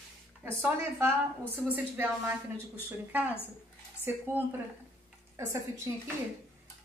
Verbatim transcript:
É só levar, ou se você tiver uma máquina de costura em casa, você compra essa fitinha aqui